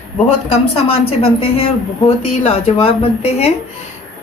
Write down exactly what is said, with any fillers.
बहुत कम सामान से बनते हैं और बहुत ही लाजवाब बनते हैं।